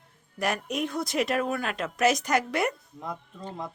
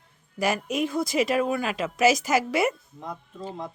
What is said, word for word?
দেন এই হচ্ছে এটার ওড়নাটা, প্রাইস থাকবে মাত্র